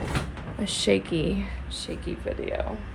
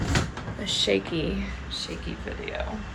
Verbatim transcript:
a shaky, shaky video.